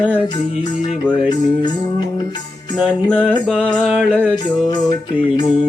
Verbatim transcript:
ಜೀವನಿ ನನ್ನ ಬಾಳ ಜ್ಯೋತಿನಿ.